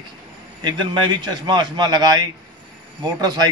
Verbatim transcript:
एक दिन मैं भी चश्मा वश्मा लगाई मोटरसाइकिल